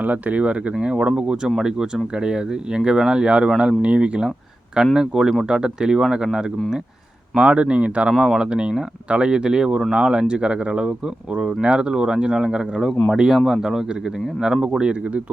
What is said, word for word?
நல்லா தெளிவாக இருக்குதுங்க. உடம்பு கூச்சம் மடி கூச்சம் கிடையாது. எங்கே வேணாலும் யார் வேணாலும் நீவிக்கலாம். கண் கோழி முட்டாட்ட தெளிவான கண்ணாக இருக்குங்க. மாடு நீங்கள் தரமாக வளர்த்துனீங்கன்னா தலையத்துலேயே ஒரு நாலு அஞ்சு கறக்கிற அளவுக்கு, ஒரு நேரத்தில் ஒரு அஞ்சு நாளும் கறக்கிற அளவுக்கு மடியாமல் அந்த அளவுக்கு இருக்குதுங்க. நரம்பு கூட இருக்குது.